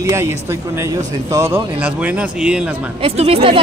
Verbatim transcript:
Y estoy con ellos en todo, en las buenas y en las malas. ¿Estuviste